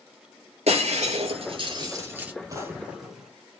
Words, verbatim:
(no speech)